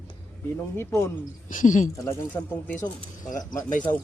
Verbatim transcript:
Pinong hipon. Talagang sampung piso. May sahog